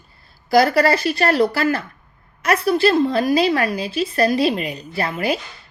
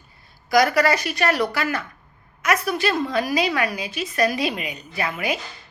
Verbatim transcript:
कर्क राशीच्या लोकांना आज तुमचे म्हणणे मांडण्याची संधी मिळेल, ज्यामुळे